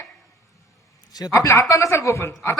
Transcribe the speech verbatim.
आपल्या हातात नसेल गोफर आता